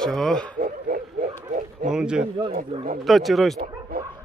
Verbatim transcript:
자, 먼저 떠지러